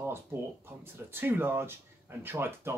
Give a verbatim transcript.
passport pumps that are too large and tried to